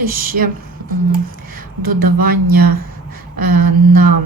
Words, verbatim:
Ще додавання на